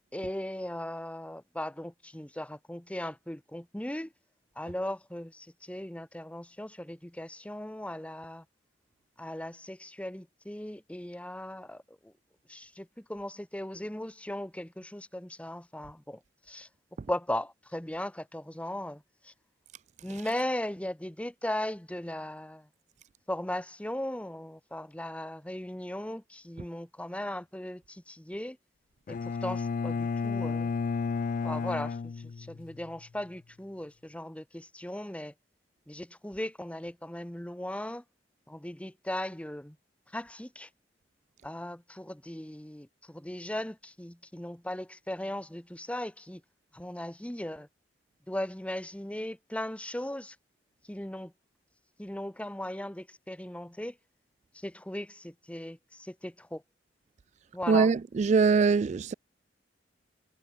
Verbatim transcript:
Et euh, bah, donc, il nous a raconté un peu le contenu. Alors, euh, c'était une intervention sur l'éducation à la, à la sexualité et à, je sais plus comment c'était, aux émotions ou quelque chose comme ça. Enfin, bon, pourquoi pas? Très bien, quatorze ans. euh. Mais il y a des détails de la formation, enfin de la réunion, qui m'ont quand même un peu titillé. Et pourtant, je suis pas du tout. euh, Enfin, voilà, je- je- ça ne me dérange pas du tout, euh, ce genre de questions, mais, mais j'ai trouvé qu'on allait quand même loin dans des détails euh, pratiques euh, pour des, pour des jeunes qui, qui n'ont pas l'expérience de tout ça et qui, à mon avis, euh, doivent imaginer plein de choses qu'ils n'ont qu'ils n'ont aucun moyen d'expérimenter. J'ai trouvé que c'était que c'était trop. Voilà. Ouais, je,